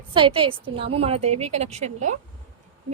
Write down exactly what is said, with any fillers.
అయితే ఇస్తున్నాము మన దేవీ కలెక్షన్లో.